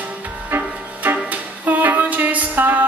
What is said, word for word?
Onde está?